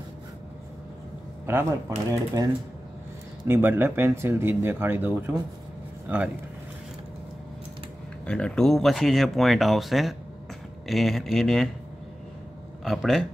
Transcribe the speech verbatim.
बराबर पण red pen नी बदले पेन्सिल थी देखाड़ी दઉં છું आ रीते એટલે टू पछी जे पॉइंट आवशे ए एने आपणे